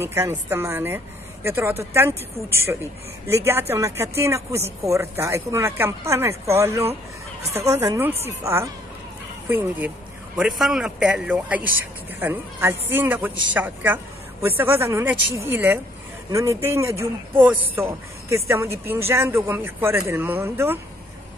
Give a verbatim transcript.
I cani stamane e ho trovato tanti cuccioli legati a una catena così corta e con una campana al collo. Questa cosa non si fa, quindi vorrei fare un appello agli sciacchiani, al sindaco di Sciacca. Questa cosa non è civile, non è degna di un posto che stiamo dipingendo come il cuore del mondo.